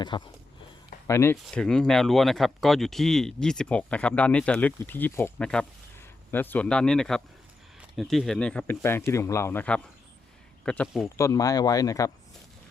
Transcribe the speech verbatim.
นะครับไปนี้ถึงแนวรั้วนะครับก็อยู่ที่ยี่สิบหกนะครับด้านนี้จะลึกอยู่ที่ยี่สิบหกนะครับและส่วนด้านนี้นะครับอย่างที่เห็นเนี่ยครับเป็นแปลงที่ดินของเรานะครับก็จะปลูกต้นไม้เอาไว้นะครับ